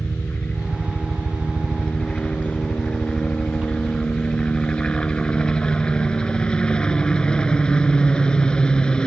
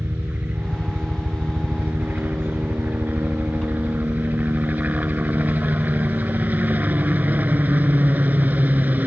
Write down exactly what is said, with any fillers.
(no speech)